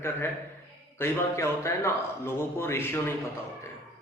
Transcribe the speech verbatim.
है। कई बार क्या होता है ना, लोगों को रेशियो नहीं पता होते हैं।